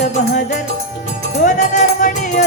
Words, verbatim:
बहादर दोन नरमणी